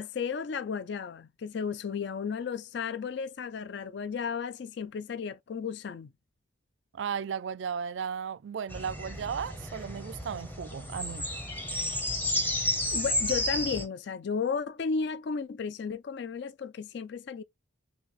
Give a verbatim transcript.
Paseos la guayaba, que se subía uno a los árboles a agarrar guayabas y siempre salía con gusano. Ay, la guayaba era, bueno, la guayaba solo me gustaba en jugo, a mí. Bue- Yo también, o sea, yo tenía como impresión de comérmelas porque siempre salía.